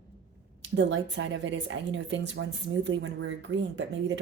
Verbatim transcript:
the light side of it is, uh, you know, things run smoothly when we're agreeing, but maybe the